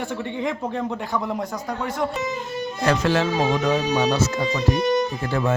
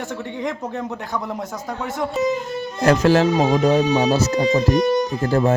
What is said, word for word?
আছে গতিকে সেই প্ৰগ্ৰামবোৰ দেখাবলৈ মই চেষ্টা কৰিছোঁ। এফ এল এন মহোদয় মানস কাকতি তেখেতে